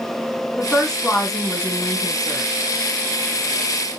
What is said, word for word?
The first rising was in Lincolnshire.